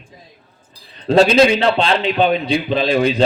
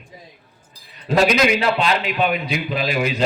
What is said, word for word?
લગ્ન વિના પાર નહીં પાવે, જીવ પ્રલય હોય જાય.